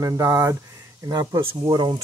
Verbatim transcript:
and died, and I put some wood on